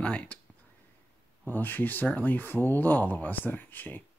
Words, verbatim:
Night. Well, she certainly fooled all of us, didn't she?